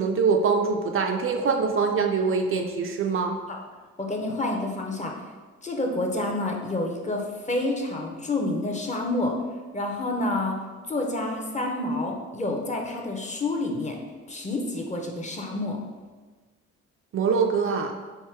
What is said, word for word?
对我帮助不大，你可以换个方向给我一点提示吗？好，我给你换一个方向。这个国家呢有一个非常著名的沙漠，然后呢，作家三毛有在他的书里面提及过这个沙漠。摩洛哥啊。